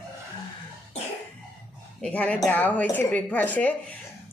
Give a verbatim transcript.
এখানে দেওয়া হয়েছে ব্রেকফাস্টে